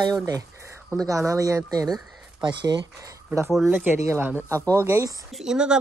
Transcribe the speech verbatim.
ആയതുകൊണ്ടേ ഒന്ന് കാണാൻ വയ്യാത്തതാണ്. പക്ഷേ ഇവിടെ ഫുള്ള് ചെടികളാണ്. അപ്പോൾ ഗൈസ് ഇന്നത്തെ